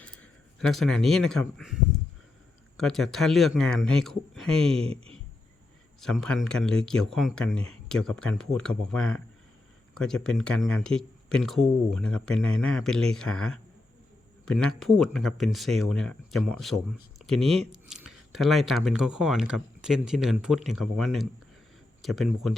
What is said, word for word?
ลักษณะนี้นะครับก็จะถ้าเลือกงานให้ให้สัมพันธ์กันหรือเกี่ยวข้องกันเนี่ยเกี่ยวกับการพูดเขาบอกว่าก็จะเป็นการงานที่เป็นครูนะครับเป็นนายหน้าเป็นเลขาเป็นนักพูดนะครับเป็นเซลล์เนี่ยจะเหมาะสมทีนี้ถ้าไล่ตามเป็นข้อๆนะครับเส้นที่เดินพุธเนี่ยเขาบอกว่าหนึ่งจะเป็นบุคคล